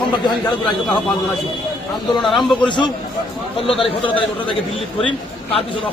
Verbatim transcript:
আন্দোলন আরম্ভ কৰিছো ষোল্ল তাৰিখ সোতৰ তাৰিখ ওঠৰ তাৰিখে দিল্লীত কৰিম তাৰপিছত